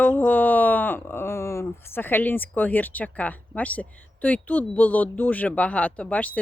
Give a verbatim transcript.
Того сахалінського гірчака. Бачите? То й тут було дуже багато. Бачите,